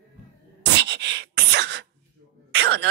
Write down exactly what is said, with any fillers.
くそ、この